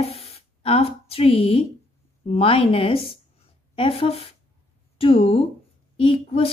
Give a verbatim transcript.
f of three minus f of two equals